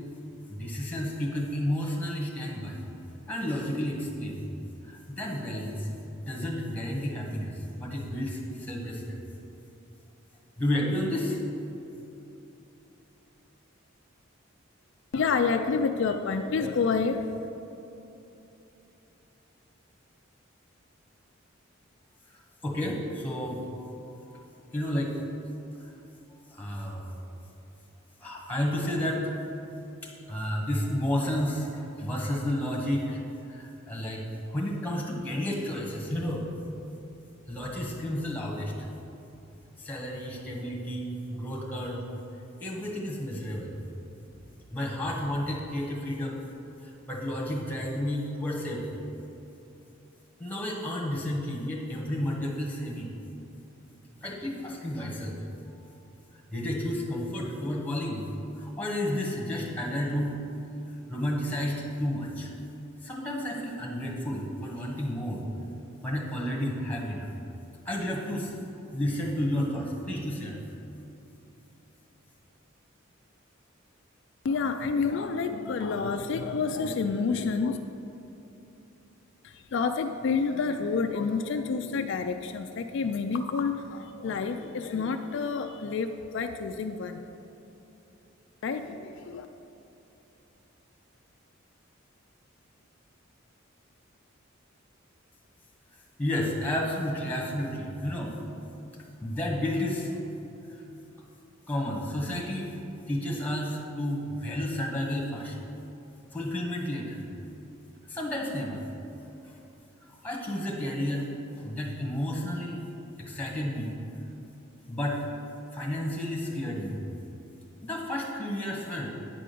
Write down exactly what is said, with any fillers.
decisions you can emotionally stand by and logically explain. That balance doesn't guarantee happiness, but it builds self-respect. Do you agree on this? Yeah, I agree with your point. Please go ahead. Okay, so you know, like uh, I have to say that uh, this emotions versus the logic, uh, like when it comes to career choices, you know, logic screams the loudest. Salary, stability, growth curve, everything is miserable. My heart wanted creative freedom, but logic dragged me towards safety. Now I earn decently, yet every Monday feels heavy. I keep asking myself, did I choose comfort over calling? Or is this just adulthood romanticized too much? Sometimes I feel ungrateful for wanting more when I already have enough. I'd love to s- listen to your thoughts. Please do share. Yeah, and you know, like uh, logic versus emotions, logic builds the road, emotion choose the directions. Like a meaningful life is not uh, lived by choosing one, right? Yes, absolutely, absolutely. You know, that guilt is common. Society teaches us to value survival first, fulfillment later, sometimes never. I choose a career that emotionally excited me but financially scared me. The first few years were